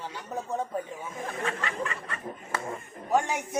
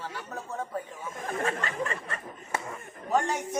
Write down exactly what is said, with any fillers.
நம்மள போல போயிட்டு